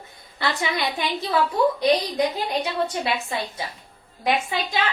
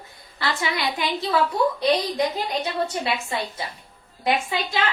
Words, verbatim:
আচ্ছা হ্যাঁ, thank you আপু। এই দেখেন এটা হচ্ছে ব্যাক সাইডটা, ব্যাক সাইডটা